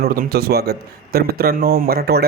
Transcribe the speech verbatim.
तुमचं स्वागत. तर मित्रांनो, मराठवाड्यात